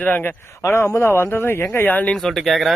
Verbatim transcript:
ஆனால் அமுதா வந்ததும் எங்க யாழ்னின்னு சொல்லிட்டு கேட்குறாங்க.